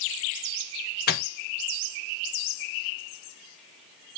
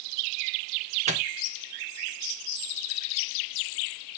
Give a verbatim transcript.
(no speech)